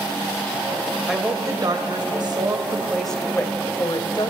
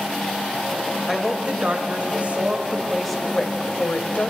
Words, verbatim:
I hope the doctor will solve the place quick, or it does